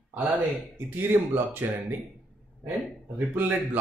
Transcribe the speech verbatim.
అలానే Ethereum block chain అండి and ripple net black